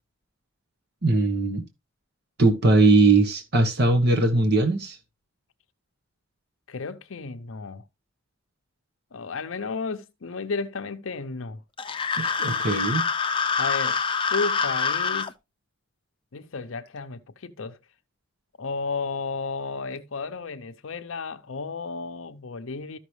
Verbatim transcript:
Mm, ¿Tu país ha estado en guerras mundiales? Creo que no. O al menos muy directamente no. Ok. A ver, tu país. Listo, ya quedan muy poquitos. O Ecuador o Venezuela o Bolivia.